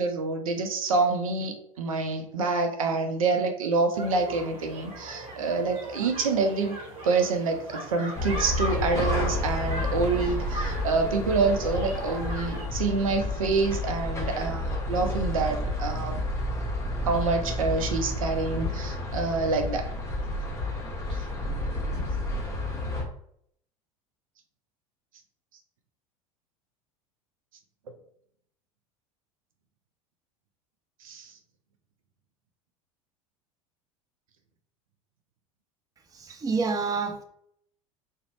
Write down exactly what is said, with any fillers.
the road. They just saw me, my bag, and they are like laughing like anything. Uh, like each and every person, like from kids to adults and old uh, people also, like um, seeing my face and uh, laughing that uh, how much uh, she's carrying, uh, like that. Yeah,